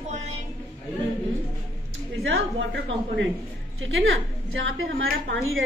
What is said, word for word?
is a water component, ठीक है ना, जहाँ पे हमारा पानी